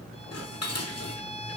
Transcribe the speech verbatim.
(no speech)